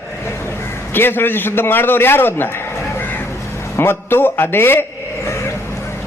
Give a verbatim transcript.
Case register ಮಾಡಿದವ್ರು ಯಾರು ಅದನ್ನ? ಮತ್ತು ಅದೇ